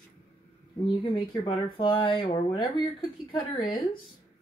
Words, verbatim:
And you can make your butterfly or whatever your cookie cutter is.